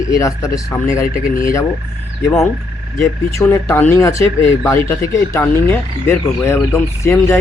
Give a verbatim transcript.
এই রাস্তাটার সামনে গাড়িটাকে নিয়ে যাব এবং যে পিছনে টার্নিং আছে এই বাড়িটা থেকে এই টার্নিংয়ে বের করবো একদম সেম জায়গা।